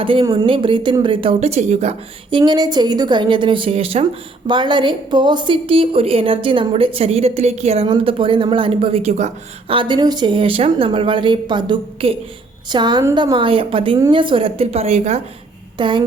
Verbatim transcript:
അതിനു മുന്നേ breath in breath out ചെയ്യുക. ഇങ്ങനെ ചെയ്തു കഴിഞ്ഞതിന് ശേഷം വളരെ പോസിറ്റീവ് ഒരു എനർജി നമ്മുടെ ശരീരത്തിലേക്ക് ഇറങ്ങുന്നത് പോലെ നമ്മൾ അനുഭവിക്കുക. അതിനുശേഷം നമ്മൾ വളരെ പതുക്കെ ശാന്തമായ പതിഞ്ഞ സ്വരത്തിൽ പറയുക, താങ്ക്